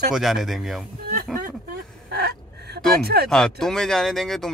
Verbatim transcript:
को जाने देंगे हम। तुम अच्छा, अच्छा, हाँ अच्छा। तुम्हें जाने देंगे, तुम